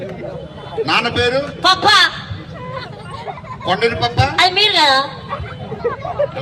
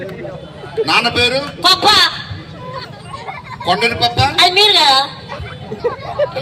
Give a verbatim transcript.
నాన్న పేరు పప్ప. కొండరి పప్ప అది మీరు కదా.